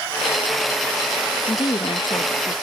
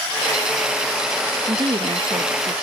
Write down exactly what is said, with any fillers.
Indeed, I told